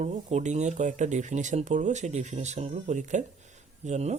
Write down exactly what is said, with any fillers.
কোডিংয়ের কয়েকটা ডেফিনেশন পড়বো, সেই ডেফিনেশনগুলো পরীক্ষার জন্য